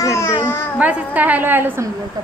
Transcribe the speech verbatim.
बस इसका hello hello समझो।